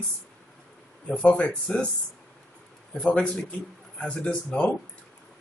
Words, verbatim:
f of x is f of x we keep as it is now,